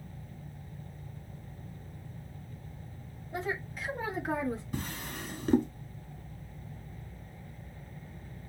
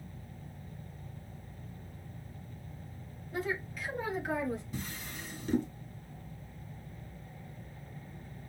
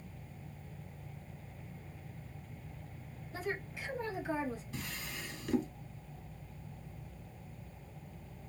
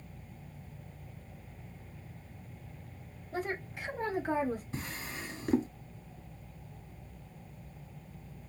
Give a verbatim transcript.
Mother, come around the garden with me.